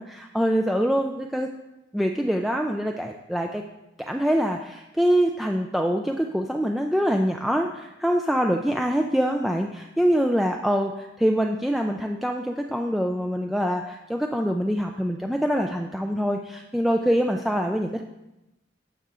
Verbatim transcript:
Ờ, thiệt sự luôn, cái cái vì cái điều đó mình lại cạn lại càng cảm thấy là cái thành tựu trong cái cuộc sống mình nó rất là nhỏ, nó hông so được với ai hết trơn á bạn. Giống như là, ừ, thì mình chỉ là mình thành công trong cái con đường mà mình, gọi là, trong cái con đường mình đi học thì mình cảm thấy cái đó là thành công thôi, nhưng đôi khi á mình so lại với những cái